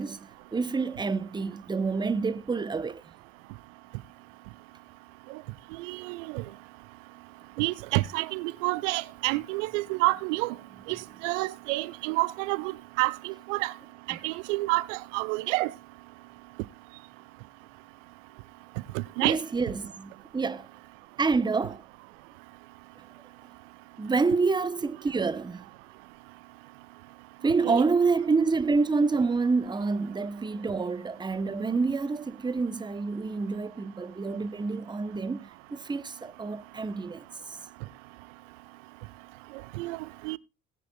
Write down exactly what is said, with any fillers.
we feel empty the moment they pull away. Okay. Feels exciting because the emptiness is not new. It's the same emotional about asking for attention, not avoidance, right? Yes, yes. Yeah. And uh, when we are secure, when all Okay. our happiness depends on someone uh, that we told, and when we are secure inside, we enjoy people without depending on them to fix our emptiness. Okay, okay.